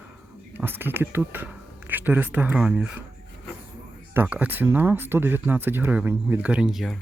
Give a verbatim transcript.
А скільки тут? чотириста грамів. Так, а ціна сто дев'ятнадцять гривень від Гарньєр.